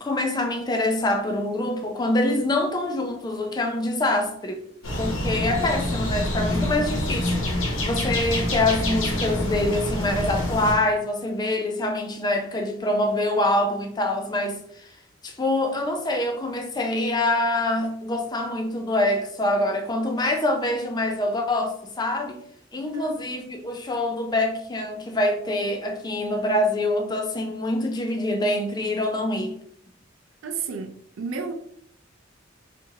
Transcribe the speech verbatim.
começar a me interessar por um grupo quando eles não estão juntos, o que é um desastre. Porque é péssimo, né? Fica muito mais difícil você ter as músicas dele assim, mais atuais, você vê eles realmente na época de promover o álbum e tal, mas, tipo, eu não sei, eu comecei a gostar muito do EXO agora. Quanto mais eu vejo, mais eu gosto, sabe? Inclusive, o show do Baekhyun que vai ter aqui no Brasil, eu tô assim, muito dividida entre ir ou não ir. Assim, meu